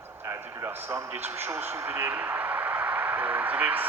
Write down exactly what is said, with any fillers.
Erdi Gül Aslan geçmiş olsun dileyelim. Ee, dileriz